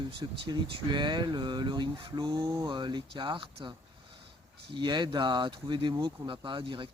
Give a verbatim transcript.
Ce petit rituel, le ring flow, les cartes, qui aident à trouver des mots qu'on n'a pas directement.